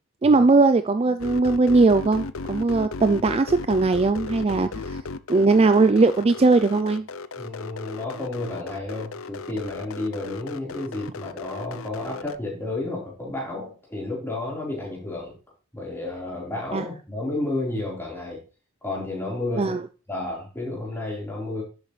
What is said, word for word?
Nhưng mà mưa thì có mưa mưa mưa nhiều không? Có mưa tầm tã suốt cả ngày không? Hay là thế nào, liệu có đi chơi được không anh? Ừm, nó không mưa cả ngày đâu, trừ khi mà em đi vào đúng những cái dịp mà nó có áp thấp nhiệt đới hoặc là có bão thì lúc đó nó bị ảnh hưởng bởi, ờ, À, bão nó mới mưa nhiều cả ngày, còn thì nó mưa sẽ vâng. giờ, ví dụ hôm nay nó mưa